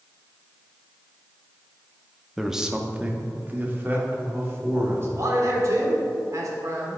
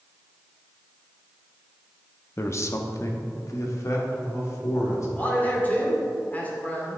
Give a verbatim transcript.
There is something of the effect of a forest. Water there too? Asked Brown.